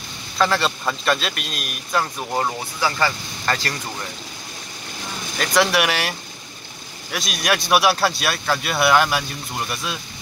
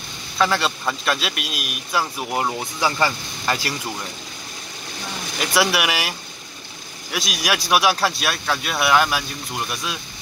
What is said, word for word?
看那个感感觉比你这样子我裸视上看还清楚嘞。哎、欸，真的呢，尤其你在镜头这样看起来感觉还还蛮清楚的，可是